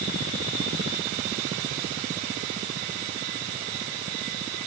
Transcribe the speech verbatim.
(no speech)